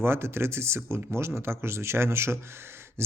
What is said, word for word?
тридцять секунд. Можна також, звичайно, що